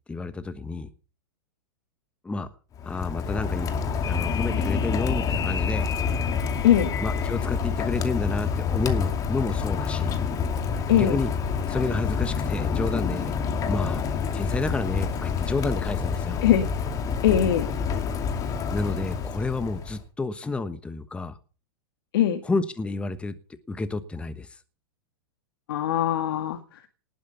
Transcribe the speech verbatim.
言われた時に、まあ、ああ、またなんかいいあの、褒めてくれてんのみたいな感じで、ええ、ま、気を使って言ってくれてんだなって思うのもそうだし、ええ、逆にそれが恥ずかしくて冗談で「まあ、天才だからね」とか言って冗談で返すんですよ。ええ。ええええ。なので、これはもうずっと素直にというか、ええ。本心で言われてるって受け取ってないです。ああ。